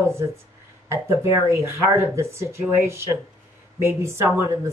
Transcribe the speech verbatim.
It's at the very heart of the situation. Maybe someone in the